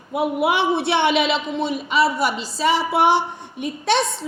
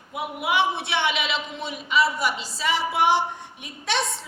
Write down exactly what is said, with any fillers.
والله جعل لكم الأرض بساطا لتسلكوا